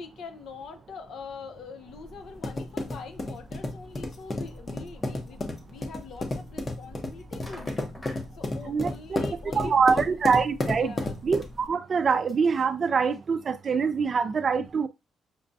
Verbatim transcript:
we cannot uh, lose our money for buying waters only. So we we, we, we, we have lots of responsibility too. So o- And that's like, only this is a only moral right, right? yeah. We have the right, we have the right to sustenance. We have the right to